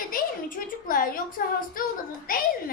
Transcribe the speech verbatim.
Değil mi çocuklar? Yoksa hasta oluruz değil mi?